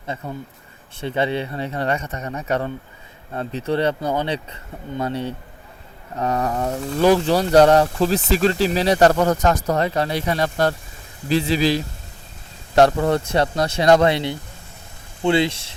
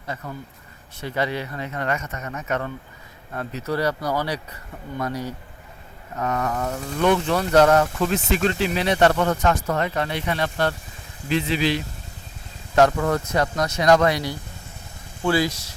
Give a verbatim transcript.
এখন সেই গাড়ি এখানে এখানে রাখা থাকে না, কারণ ভিতরে আপনার অনেক মানে লোকজন যারা খুবই সিকিউরিটি মেনে তারপর হচ্ছে আসতে হয়, কারণ এইখানে আপনার বিজিবি, তারপর হচ্ছে আপনার সেনাবাহিনী, পুলিশ,